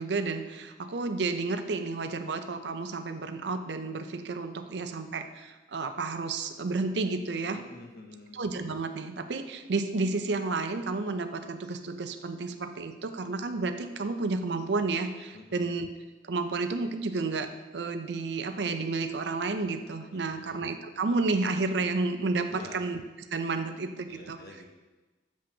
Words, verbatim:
Juga dan aku jadi ngerti nih wajar banget kalau kamu sampai burnout dan berpikir untuk ya sampai, eee, apa harus berhenti gitu ya. Mhm Itu mhm. wajar banget nih, tapi di di sisi yang lain kamu mendapatkan tugas-tugas penting seperti itu karena kan berarti kamu punya kemampuan ya, dan Mhm. kemampuan itu mungkin juga nggak, eee, di apa ya, dimiliki orang lain gitu. Nah Mhm. karena itu kamu nih akhirnya yang mendapatkan Iya. tugas dan mandat itu gitu. Iya iya gitu.